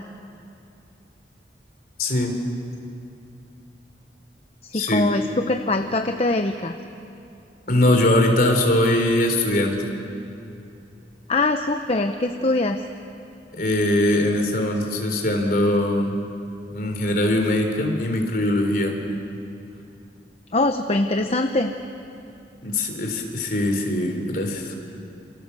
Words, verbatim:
Sí, ¿Y cómo ves tú sí. qué tal? ¿Tú a qué te dedicas? No, yo ahorita soy estudiante. Ah, súper, ¿qué estudias? Eh, en este momento estoy estudiando ingeniería biomédica y microbiología. Oh, súper interesante. Sí, sí, sí, gracias.